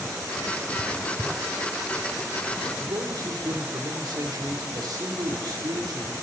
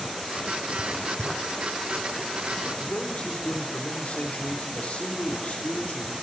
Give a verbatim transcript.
According to the Information Century, a symbol of spiritual